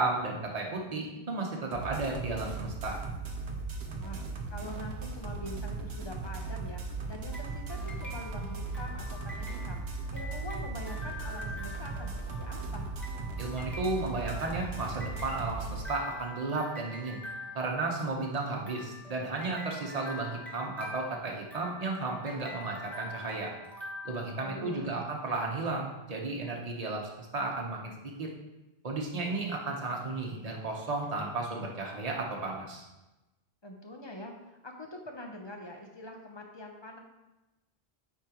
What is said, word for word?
dan kata putih itu masih tetap ada di alam semesta. Wah, kalau nanti semua bintang itu sudah padam ya, dan yang tersisa itu cuma ruang hitam atau kata hitam, ilmuwan membayangkan alam semesta akan seperti apa? Ilmuwan itu membayangkan ya masa depan alam semesta akan gelap dan dingin karena semua bintang habis dan hanya tersisa lubang hitam atau kata hitam yang hampir nggak memancarkan cahaya. Lubang hitam itu juga akan perlahan hilang, jadi energi di alam semesta akan makin sedikit. Kondisinya ini akan sangat sunyi dan kosong tanpa sumber cahaya atau panas. Tentunya ya, aku tuh pernah dengar ya istilah kematian panas.